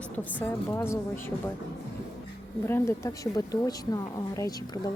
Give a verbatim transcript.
Просто все базове, щоб бренди так, щоб точно речі продавали.